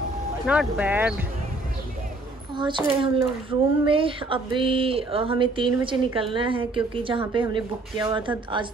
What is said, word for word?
Not bad. पहुंच गए हम लोग रूम में। अभी हमें तीन बजे निकलना है क्योंकि जहाँ पे हमने बुक किया हुआ था आज